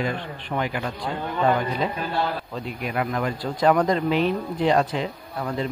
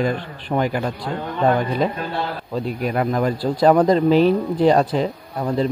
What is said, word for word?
সময় কাটাচ্ছে দাবা খেলে, ওদিকে রান্নাবাড়ি চলছে। আমাদের মেইন যে আছে আমাদের